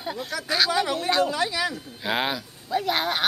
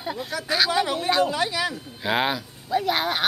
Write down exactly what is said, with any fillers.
Có cái quá rồi biết đường lấy nha. Hả? Bây giờ